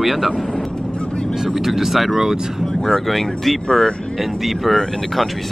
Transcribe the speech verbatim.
We end up. So we took the side roads. We are going deeper and deeper in the countryside.